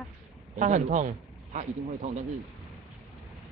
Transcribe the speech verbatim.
它很痛，它一定会痛，但是